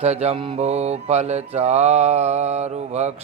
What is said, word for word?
जम्बोफलचारुभक्षणं